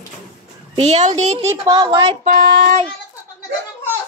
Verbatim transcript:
P L D T po, wifi.